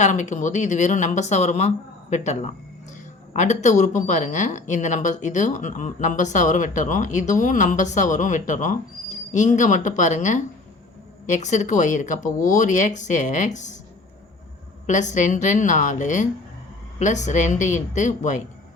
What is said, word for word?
ஆரம்பிக்கும் போது இது வெறும் நம்பசாவரமாக விட்டுடலாம். அடுத்த உறுப்பும் பாருங்கள், இந்த நம்ப இதுவும் நம்பசாவரம் விட்டுறோம், இதுவும் நம்பசாவரம் விட்டுறோம். இங்கே மட்டும் பாருங்கள் எக்ஸ் இருக்குது ஒய் இருக்குது. அப்போ ஓர் எக்ஸ் எக்ஸ் ப்ளஸ் ரெண்டு ரெண்டு நாலு ப்ளஸ் ரெண்டு இன்ட்டு ஒய்.